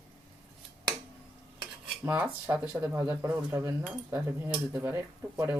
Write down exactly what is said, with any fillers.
মাছ সাথে সাথে ভাজার পরে উল্টাবেন না, তাহলে ভেঙে যেতে পারে। একটু পরে